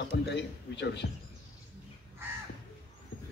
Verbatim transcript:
आपण काही विचारू शकतो.